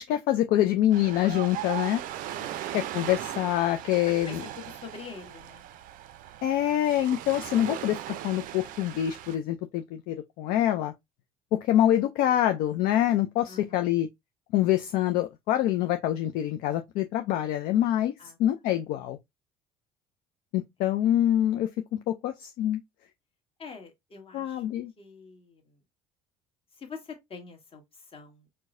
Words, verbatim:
quer fazer coisa de menina junta, né. Quer conversar, quer Pensa tudo sobre ele, né. É, então assim, não vou poder ficar falando português, por exemplo, o tempo inteiro com ela, porque é mal educado, né, não posso ficar Uhum. ali conversando claro que ele não vai estar o dia inteiro em casa, porque ele trabalha, né, mas Ah. não é igual. Então, eu fico um pouco assim. É, eu acho Sabe. que se você tem essa opção